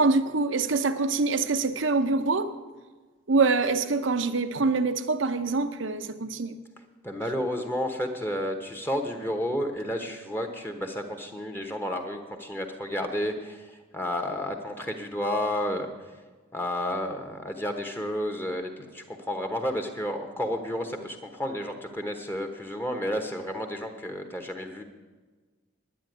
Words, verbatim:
Du coup, est-ce que ça continue, est-ce que c'est que au bureau ou euh, est-ce que quand je vais prendre le métro, par exemple, euh, ça continue? Bah, malheureusement, en fait, euh, tu sors du bureau et là, tu vois que bah, ça continue. Les gens dans la rue continuent à te regarder, à, à te montrer du doigt, euh, à, à dire des choses. Et tu comprends vraiment pas parce que encore au bureau, ça peut se comprendre. Les gens te connaissent euh, plus ou moins, mais là, c'est vraiment des gens que tu n'as jamais vus